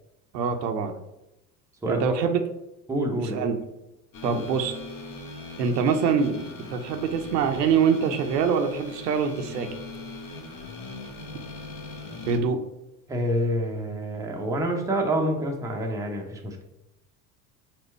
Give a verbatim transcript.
اه طبعا. انت سؤال بقى. بتحب قول قول قول. تسألني؟ طب بص، انت مثلا انت بتحب تسمع اغاني وانت شغال ولا بتحب تشتغل وانت ساكت؟ في هدوء. آه وانا بشتغل اه ممكن اسمع اغاني عادي، مفيش مشكله.